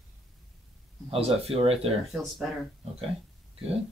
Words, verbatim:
How's that feel right there? It feels better. Okay, good.